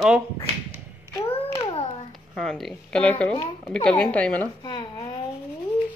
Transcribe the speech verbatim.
ओ हाँ जी कलर करो, अभी कलरिंग टाइम है ना।